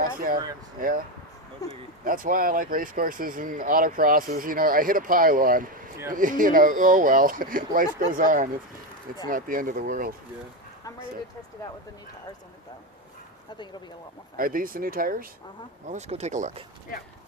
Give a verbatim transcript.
Yeah, yeah. No biggie. That's why I like race courses and autocrosses. You know, I hit a pylon. Yeah. You know, oh well, life goes on. It's, it's yeah. not the end of the world. Yeah. I'm ready so. to test it out with the new tires on it, though. I think it'll be a lot more fun. Are these the new tires? Uh-huh. Well, let's go take a look. Yeah.